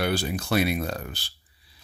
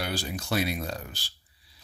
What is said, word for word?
and cleaning those.